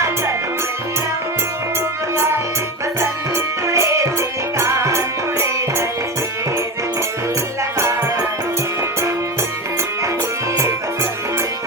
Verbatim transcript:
(no speech)